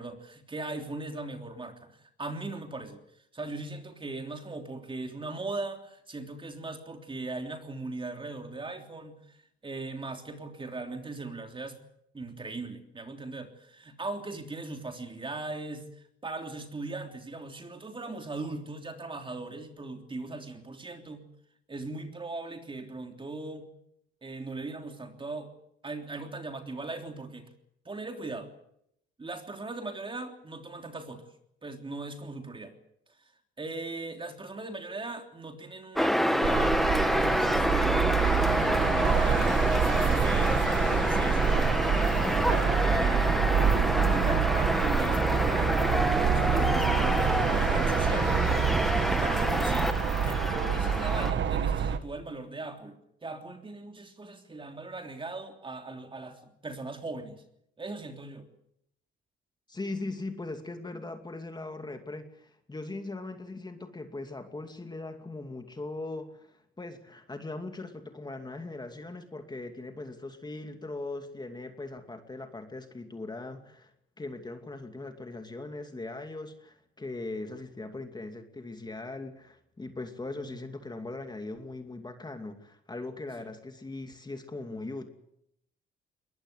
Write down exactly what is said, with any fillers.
que iPhone es la mejor marca. A mí no me parece. O sea, yo sí siento que es más como porque es una moda, siento que es más porque hay una comunidad alrededor de iPhone, eh, más que porque realmente el celular sea increíble, me hago entender. Aunque sí tiene sus facilidades para los estudiantes, digamos, si nosotros fuéramos adultos, ya trabajadores y productivos al cien por ciento, es muy probable que de pronto eh, no le diéramos tanto algo tan llamativo al iPhone porque ponele cuidado. Las personas de mayor edad no toman tantas fotos, pues no es como su prioridad. Eh, las personas de mayor edad no tienen un... el valor de Apple, que Apple tiene muchas cosas que le dan valor agregado a, a, a las personas jóvenes, eso siento yo. Sí, sí, sí, pues es que es verdad por ese lado, repre. Yo sinceramente sí siento que pues Apple sí le da como mucho, pues ayuda mucho respecto como a las nuevas generaciones porque tiene pues estos filtros, tiene pues aparte de la parte de escritura que metieron con las últimas actualizaciones de iOS, que es asistida por inteligencia artificial y pues todo eso sí siento que le da un valor añadido muy, muy bacano, algo que la verdad es que sí, sí es como muy útil.